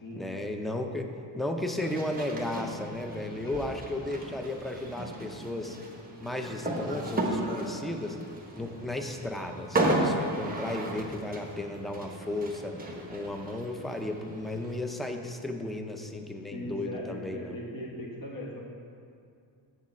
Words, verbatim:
Né? E não que, não que seria uma negaça, né, velho? Eu acho que eu deixaria para ajudar as pessoas mais distantes ou desconhecidas no, na estrada. Se eu encontrar e ver que vale a pena dar uma força com uma mão, eu faria, mas não ia sair distribuindo assim que nem doido também, não.